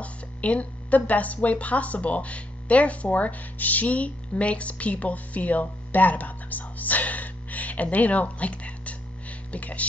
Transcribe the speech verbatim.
in the best way possible. Therefore, she makes people feel bad about themselves. And they don't like that because